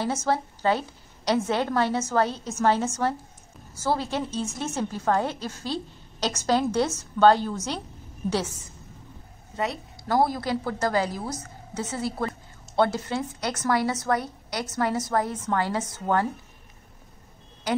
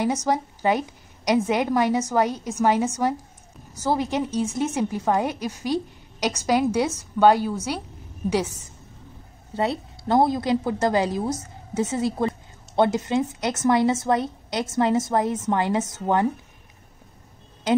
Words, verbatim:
minus one, right? And z minus y is minus one. So we can easily simplify if we expand this by using this, right? Now you can put the values. This is equal or difference x minus y. X minus y is minus one.